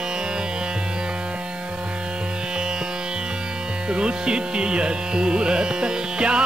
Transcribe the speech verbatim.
रुसिटिय सूरत क्या